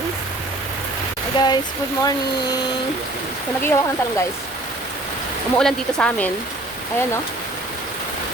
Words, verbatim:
Hi guys, good morning. So, nag-ihaw ako ng talong guys. Umuulan dito sa amin. Ayan no.